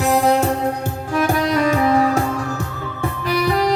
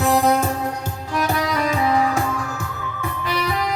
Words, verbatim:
(no speech)